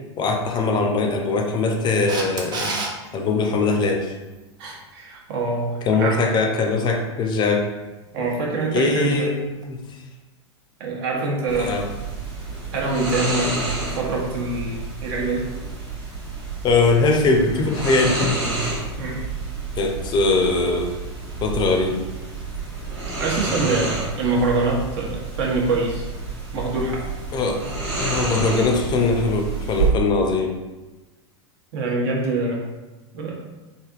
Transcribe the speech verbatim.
وقعدت احمل على موبايل البومات، حملت آه، البوم لحماده هلال. اه كان مضحك، فاكر. كان مضحك رجال. اه فاكر انت الفيلم. ايه. عارف انت، انا وجدانه في فترة ال- الإعدادي. اه الناس كانت بتشوف الحياة. مم. كانت آه، فترة غريبة. حاسس إن المهرجانات فن كويس، مهدور حقه. اه مهرجانات فن حلو، فن فن عظيم. يعني بجد